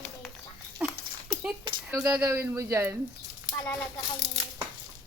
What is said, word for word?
Ano gagawin mo dyan? Palalaga kay Ninita.